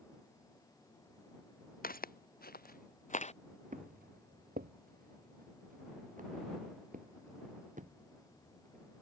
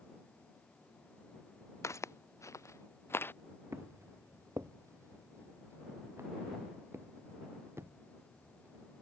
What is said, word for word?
(no speech)